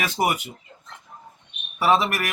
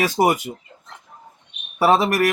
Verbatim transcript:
చేసుకోవచ్చు. తర్వాత మీరు